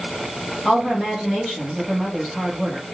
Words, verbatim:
All her imagination with her mother's hard work.